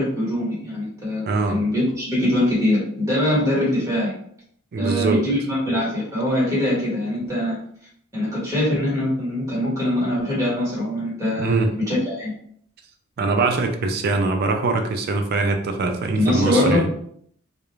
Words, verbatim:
هجومي، يعني انت اه، كان بيدخل فيك اجوان كتير، ده بقى مدرب دفاعي، ده بيجيب بالظبط. اجوان بالعافيه، فهو يا كده يا كده يعني. انت انا كنت شايف ان احنا ممكن ممكن ممكن انا بشجع النصر عموما، انت امم بتشجع ايه؟ انا بعشق كريستيانو، انا بروح ورا كريستيانو في اي حته، فهتلاقيني في النصر النصر برضه. يعني.